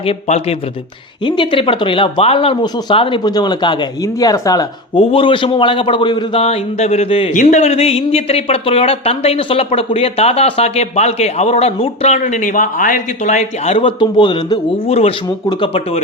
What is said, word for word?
வாழ்க்கை விருது இந்திய திரைப்படத்துறையில் வாழ்நாள் முழுசும் சாதனை புரிஞ்சவங்களுக்காக இந்திய அரசால் ஒவ்வொரு வருஷமும் வழங்கப்படக்கூடிய விருது தான் இந்த விருது. இந்த விருது இந்திய திரைப்படத்துறையோட தந்தைன்னு சொல்லப்படக்கூடிய தாதா சாஹேப் பால்கே அவரோட நூற்றாண்டு நினைவா ஆயிரத்தி தொள்ளாயிரத்தி அறுபத்தி ஒன்பதுல இருந்து ஒவ்வொரு வருஷமும் கொடுக்கப்பட்டு வருது.